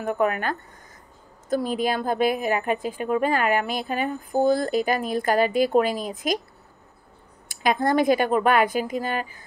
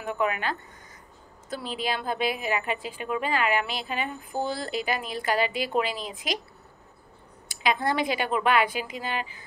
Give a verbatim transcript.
পছন্দ করে না, তো মিডিয়ামভাবে রাখার চেষ্টা করবেন। আর আমি এখানে ফুল এটা নীল কালার দিয়ে করে নিয়েছি। এখন আমি যেটা করব, আর্জেন্টিনার